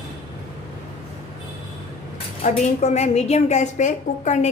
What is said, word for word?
अभी इनको मैं मीडियम गैस पे कुक करने